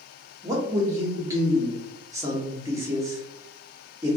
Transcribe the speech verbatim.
What would you do, son Theseus, if